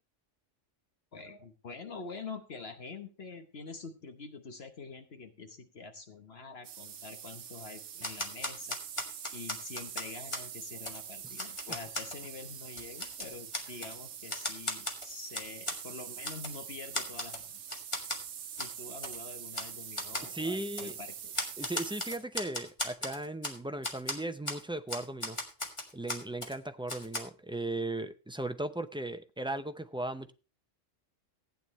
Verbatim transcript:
Pues, bueno, bueno, que la gente tiene sus truquitos. Tú sabes que hay gente que empieza y que a sumar, a contar cuántos hay en la mesa y siempre ganan que cierra la partida. Pues hasta ese nivel no llego, pero digamos que sí, sé, por lo menos no pierdo todas las rondas. ¿Y tú has jugado alguna vez dominó o al, o al Sí, parque? sí, sí, fíjate que acá en, bueno, mi familia es mucho de jugar dominó. Le, le encanta jugar dominó. Eh, sobre todo porque era algo que jugaba mucho